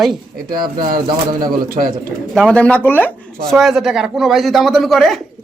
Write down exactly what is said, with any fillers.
ভাই এটা আপনার দামাদামি না করলে ছয় হাজার টাকা, দামাদামি না করলে ছয় হাজার টাকা। আর কোনো ভাই যদি দামাদামি করে